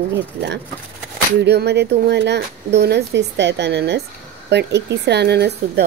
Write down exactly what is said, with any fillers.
घेतला। व्हिडिओमध्ये तुम्हाला दोनच दिसत आहेत अननस, पण एक तिसरा अननस सुद्धा